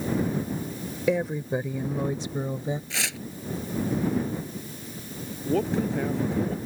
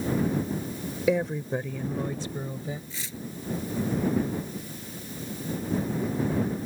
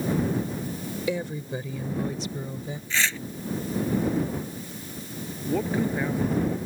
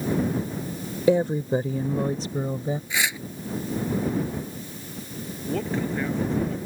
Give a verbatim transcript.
Everybody in Lloydsboro vet. What can have